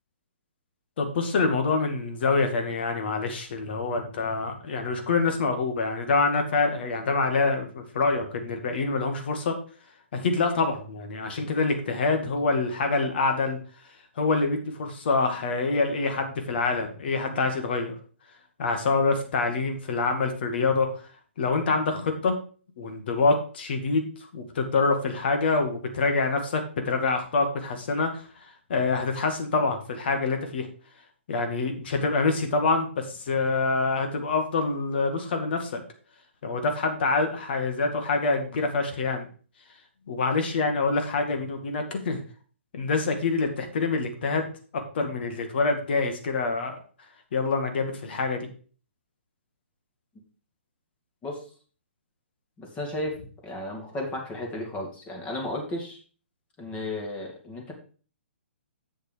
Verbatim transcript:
طب بص للموضوع من زاوية تانية، يعني معلش اللي هو انت، يعني مش كل الناس موهوبة، يعني ده معناه فعلا، يعني ده معناه في رأيك ان الباقيين ما لهمش فرصة؟ أكيد لا طبعا، يعني عشان كده الاجتهاد هو الحاجة الأعدل، هو اللي بيدي فرصة حقيقية لأي حد في العالم، أي حد عايز يتغير، يعني سواء بقى في التعليم، في العمل، في الرياضة. لو أنت عندك خطة وانضباط شديد وبتتدرب في الحاجة وبتراجع نفسك، بتراجع أخطائك، بتحسنها، آه، هتتحسن طبعا في الحاجة اللي انت فيها. يعني مش هتبقى ميسي طبعا، بس آه، هتبقى افضل نسخة من نفسك. هو ده في حد ع- ح- ذاته حاجة كبيرة فشخ يعني. ومعلش يعني اقول لك حاجة بيني وبينك الناس اكيد اللي بتحترم اللي اجتهد اكتر من اللي اتولد جاهز كده، يلا انا جامد في الحاجة دي. بص، بس انا شايف يعني انا مختلف معاك في الحته دي خالص. يعني انا ما قلتش ان ان انت